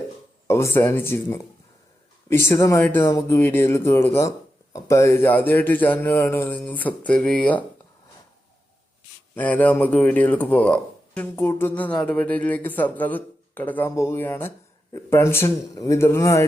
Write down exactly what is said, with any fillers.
അവസാനിച്ചിരുന്നു. വിശദമായിട്ട് നമുക്ക് വീഡിയോയിലേക്ക് കൊടുക്കാം. അപ്പോൾ ആദ്യമായിട്ട് ചാനൽ കാണുമെങ്കിൽ സബ്സ്ക്രൈബ് ചെയ്യുക. നേരെ നമുക്ക് വീഡിയോയിലേക്ക് പോകാം. പെൻഷൻ കൂട്ടുന്ന നടപടിയിലേക്ക് സർക്കാർ കടക്കാൻ പോവുകയാണ്. പെൻഷൻ വിതരണമായി